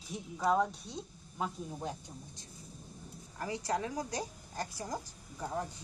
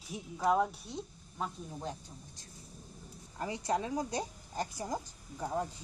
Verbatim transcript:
ঘি গাওয়া ঘি মাখিয়ে নেবো এক চামচ। আমি চালের মধ্যে এক চামচ গাওয়া ঘি